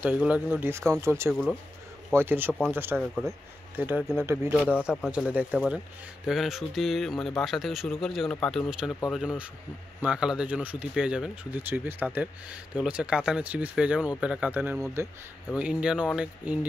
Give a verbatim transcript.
তো এগুলো কিন্তু ডিসকাউন্ট চলছে, এগুলো পঁয়ত্রিশশো পঞ্চাশ টাকা করে। তো এটার কিন্তু একটা ভিডিও দেওয়া আছে, আপনারা চাইলে দেখতে পারেন। তো এখানে সুতি মানে বাসা থেকে শুরু করে যে কোনো পার্টি অনুষ্ঠানে পরার জন্য মা খালাদের জন্য সুতি পেয়ে যাবেন, সুতি থ্রি পিস তাঁতের। তো এগুলো হচ্ছে কাতানের থ্রি পিস পেয়ে যাবেন, ওপেরা কাতানের মধ্যে। এবং ইন্ডিয়ানও অনেক ইন্ডিয়ান